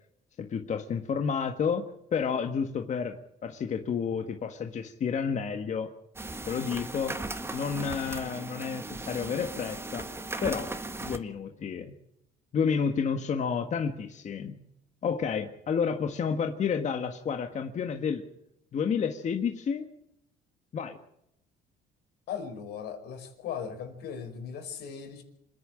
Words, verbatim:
sei piuttosto informato, però giusto per far sì che tu ti possa gestire al meglio, te lo dico, non, eh, non è necessario avere fretta, però due minuti, due minuti non sono tantissimi. Ok, allora possiamo partire dalla squadra campione del duemilasedici. Vai. Allora, la squadra campione del duemilasedici